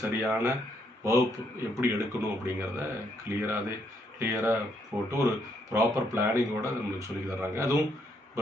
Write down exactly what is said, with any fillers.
சரியான வகுப்பு எப்படி எடுக்கணும் அப்படிங்கிறத கிளியராகவே கிளியராக போட்டு ஒரு ப்ராப்பர் பிளானிங்கோடு நம்மளுக்கு சொல்லி தர்றாங்க. அதுவும்